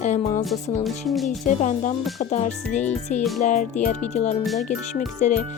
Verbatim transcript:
e, mağazasının. Şimdi ise benden bu kadar. Size iyi seyirler. Diğer videolarımda görüşmek üzere.